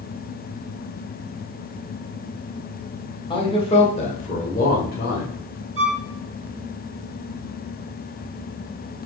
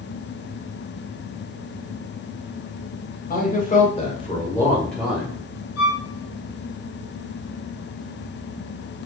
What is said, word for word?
I have felt that for a long time.